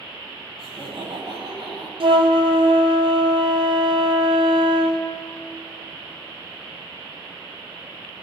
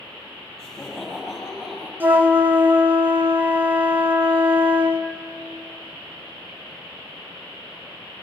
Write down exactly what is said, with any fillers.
(no speech)